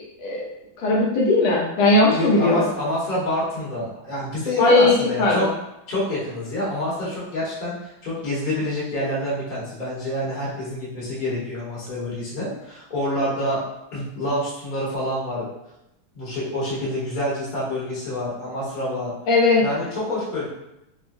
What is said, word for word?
Karabük'te değil mi? Ben yanlış mı Yok, Amas biliyorum? Amasra Bartın'da. Yani bize yakın Ay aslında, yani pardon. çok çok yakınız ya. Amasra çok, gerçekten çok gezilebilecek yerlerden bir tanesi. Bence yani herkesin gitmesi gerekiyor Amasra bölgesine. Oralarda lav sütunları falan var. Bu şey, o şekilde Güzelcistan bölgesi var. Amasra var. Evet. Yani çok hoş bölge.